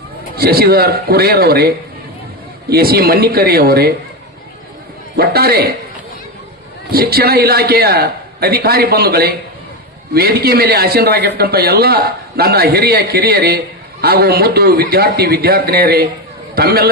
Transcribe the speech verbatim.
ಶಶಿಧರ್ ಕುರೇರ್ ಅವರೇ, A C ಮನ್ನಿಕರಿ ಅವರೇ, ಒಟ್ಟಾರೆ ಶಿಕ್ಷಣ ಇಲಾಖೆಯ ಅಧಿಕಾರಿ ಬಂಧುಗಳೇ, ವೇದಿಕೆ ಮೇಲೆ ಆಸೀನರಾಗಿರ್ತಕ್ಕಂಥ ಎಲ್ಲ ನನ್ನ ಹಿರಿಯ ಕಿರಿಯರೇ ಹಾಗೂ ಮುದ್ದು ವಿದ್ಯಾರ್ಥಿ ವಿದ್ಯಾರ್ಥಿನಿಯರೇ, ತಮ್ಮೆಲ್ಲ